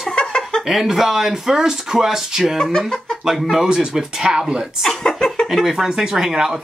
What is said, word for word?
And thine first question, like Moses with tablets. Anyway, friends, thanks for hanging out with us.